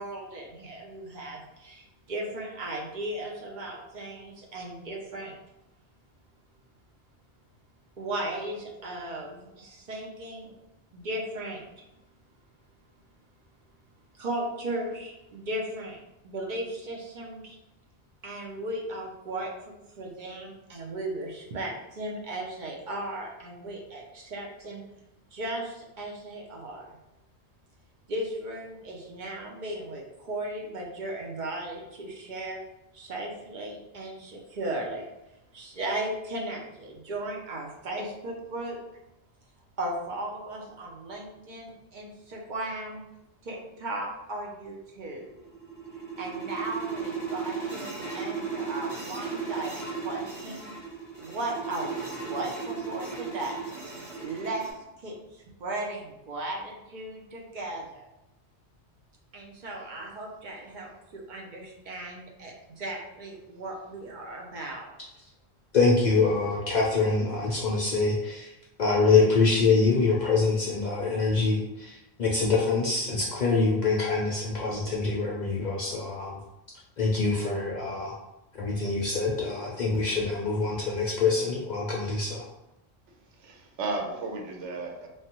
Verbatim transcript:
world and who have different ideas about things and different ways of thinking, different cultures, different belief systems, and we are grateful for them, and we respect them as they are, and we accept them just as they are. This room is now being recorded, but you're invited to share safely and securely. Stay connected. Join our Facebook group or follow us on LinkedIn, Instagram, TikTok, or YouTube. And now we invite you to answer our one-day question: what are you grateful for today? Let's keep spreading gratitude together. And so I hope that helps you understand exactly what we are about. Thank you, uh, Catherine. I just want to say I really appreciate you. Your presence and uh, energy makes a difference. It's clear you bring kindness and positivity wherever you go. So um, thank you for uh, everything you said. Uh, I think we should uh, move on to the next person. Welcome, Lisa. Uh, before we do that,